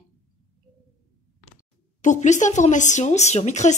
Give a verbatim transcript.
Pour plus d'informations sur Microsoft